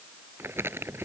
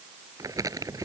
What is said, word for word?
(no speech)